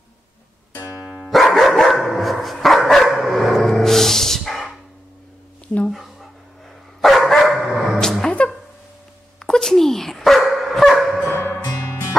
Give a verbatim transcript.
No, अरे तो कुछ नहीं है।